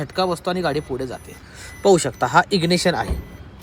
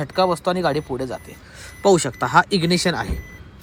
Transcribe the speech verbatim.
झटका बसतो आणि गाडी पुढे जाते. पाहू शकता हा इग्निशन आहे.